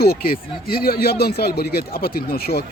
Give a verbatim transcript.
showcase. You, you, you have done solid, but you get opportunity to show